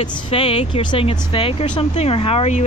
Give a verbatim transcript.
It's fake. You're saying it's fake or something, or how are you